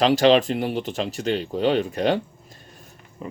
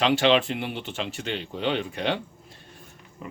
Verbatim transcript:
장착할 수 있는 것도 장치되어 있고요. 이렇게